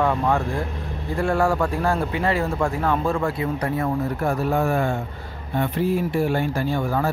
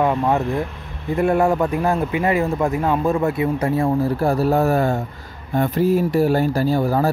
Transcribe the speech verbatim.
மாறுது. இதில் இல்லாத பார்த்திங்கன்னா இங்கே பின்னாடி வந்து பார்த்திங்கன்னா ஐம்பது ரூபாய்க்கு தனியாக ஒன்று இருக்குது, அது இல்லாத ஃப்ரீன்ட்டு லைன் தனியாக வருது. ஆனால்